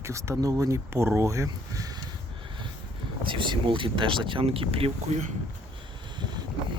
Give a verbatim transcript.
Встановлені пороги. Ці всі молоті теж затягнуті плівкою.